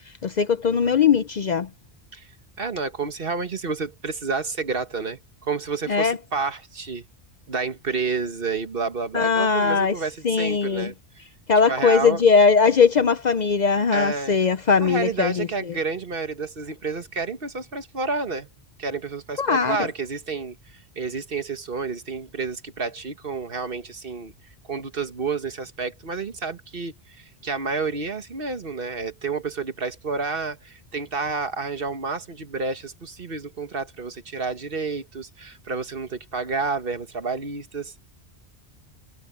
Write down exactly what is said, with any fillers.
Eu sei que eu tô no meu limite já. É, não, é como se realmente assim, você precisasse ser grata, né? Como se você fosse É. parte da empresa e blá blá blá. Aquela mesma Ai, conversa de sempre, sim. né? Aquela Tipo, a coisa de real. é, a gente é uma família, aham, É, sei, a a família que a realidade é que a gente é. grande maioria dessas empresas querem pessoas para explorar, né? Querem pessoas para explorar. Claro Claro. que existem, existem exceções, existem empresas que praticam realmente, assim, condutas boas nesse aspecto, mas a gente sabe que, que a maioria é assim mesmo, né? É ter uma pessoa ali para explorar, tentar arranjar o máximo de brechas possíveis no contrato para você tirar direitos, para você não ter que pagar verbas trabalhistas.